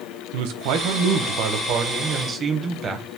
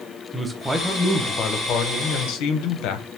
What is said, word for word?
He was quite unmoved by the party, and seemed, in fact,